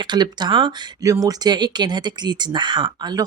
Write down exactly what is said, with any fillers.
قلبتها لو مول تاعي كاين هذاك اللي يتنحى.